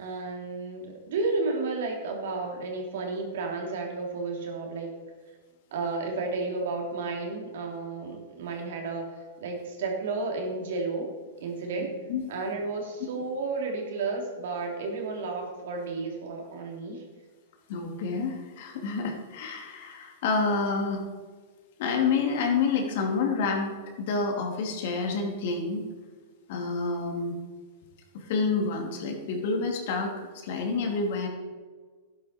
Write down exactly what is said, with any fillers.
And do you remember like about any funny pranks at your first job? Like uh, if I tell you about mine, um, mine had a like stapler in Jello incident, and it was so ridiculous, but everyone laughed for days for, on me. Okay. Uh, I mean, I mean, like someone wrapped the office chairs in cling um, film once. Like people were stuck, sliding everywhere.